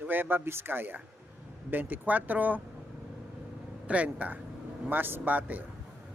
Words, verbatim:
Nueva Vizcaya, veinticuatro treinta, Masbate.